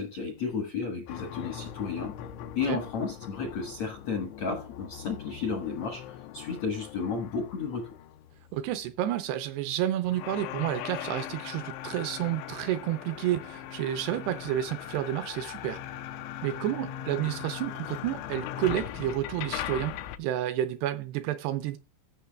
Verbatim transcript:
qui a été refait avec des ateliers citoyens. Et en France, c'est vrai que certaines C A F ont simplifié leur démarche suite à justement beaucoup de retours. OK, c'est pas mal ça, j'avais jamais entendu parler. Pour moi, la C A F, ça restait quelque chose de très sombre, très compliqué. J'ai je savais pas qu'ils avaient simplifié leur démarche, c'est super. Mais comment l'administration, concrètement, elle collecte les retours des citoyens? Il y a il y a des pa des plateformes dédiées